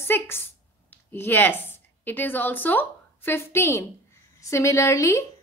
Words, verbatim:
six. Yes, it is also fifteen. Similarly,